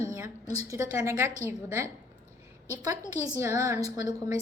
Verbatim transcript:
minha, no sentido até negativo, né? E foi com quinze anos, quando eu comecei